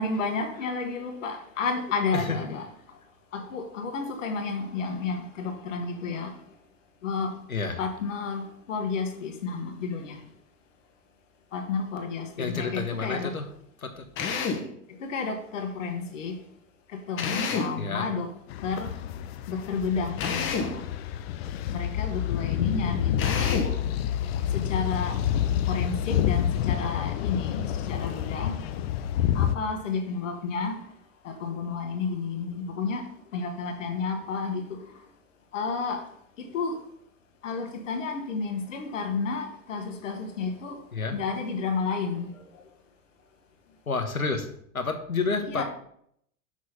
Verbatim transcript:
saking banyaknya lagi lupa. Ada ada ada. ada. Aku aku kan suka emang yang yang yang kedokteran gitu ya. Uh, yeah. Partner for Justice nama judulnya. Partner for Justice. Yang ceritanya mana itu tuh? Foto. Itu kayak dokter forensik ketemu sama yeah. dokter dokter bedah. Mereka berdua ini nyari secara forensik dan secara ini secara bedah apa saja penyebabnya uh, pembunuhan ini gini gini. Pokoknya penyebab kematiannya apa gitu. Uh, itu alur ceritanya anti mainstream karena kasus-kasusnya itu nggak yeah. ada di drama lain. Wah serius? Apa judulnya? Iya.